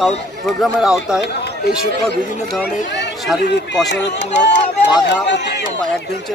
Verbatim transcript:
প্রোগ্রামের আওতায় এই সকল বিভিন্ন ধরনের শারীরিক কসরতমূলক বাধা অতিক্রম বা অ্যাডভেঞ্চার